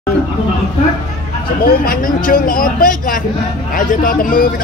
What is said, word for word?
Số môn bánh trương là ốp bếch rồi. Ai cho tao tầm mưa